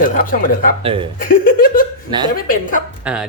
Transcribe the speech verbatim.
เถอะครับช่างมันเถอะครับเออนะใช้ไม่เป็นครับอ่า